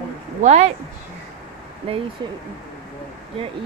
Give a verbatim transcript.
What? That you should. You're